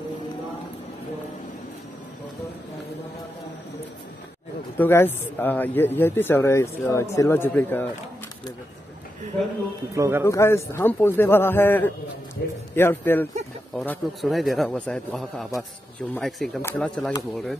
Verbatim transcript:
तो गाइस ये यही चल रहा है सिल्वर जुबली का ब्लॉगर। तो गाइस हम पहुंचने वाला है एयरफील्ड और आप लोग सुनाई दे रहा होगा शायद वहाँ का आवाज जो माइक से एकदम चला चला के बोल रहे हैं।